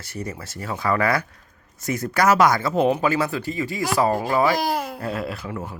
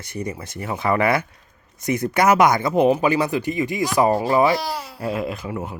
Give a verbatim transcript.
ชี้เด็กมาชี้ของเขานะสี่สิบเก้าบาทครับผมปริมาณสุทธิอยู่ที่สองร้อยเออของหนูของ